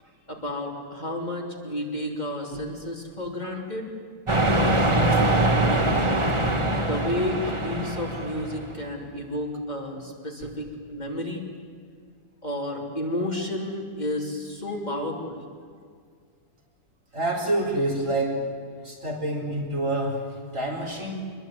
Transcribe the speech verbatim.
about how much we take our senses for granted, the way a piece of music can evoke a specific memory or emotion is so powerful. Absolutely, it's like stepping into a time machine.